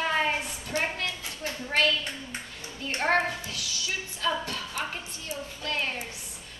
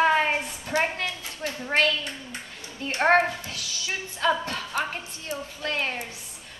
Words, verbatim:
Lies pregnant with rain, the earth shoots up Ocotillo flares,